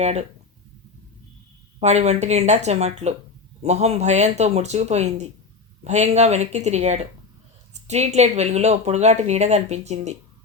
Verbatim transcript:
అయ్యాడు. వాడి వంటి నిండా చెమట్లు, మొహం భయంతో ముడుచుకుపోయింది. భయంగా వెనక్కి తిరిగాడు. స్ట్రీట్ లైట్ వెలుగులో పొడుగాటి నీడ కనిపించింది.